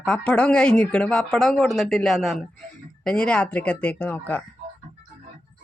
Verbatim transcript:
പപ്പടം കഴിഞ്ഞിരിക്കണം, പപ്പടം കൊടുന്നിട്ടില്ല എന്നാണ്. അപ്പം ഇനി രാത്രിക്കത്തേക്ക് നോക്കാം.